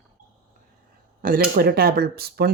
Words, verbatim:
അതിലേക്ക് ഒരു table spoon